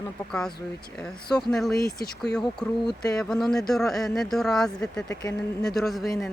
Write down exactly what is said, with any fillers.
Воно показують, сохне листячко, його круте, воно недоразвите, таке недорозвинене.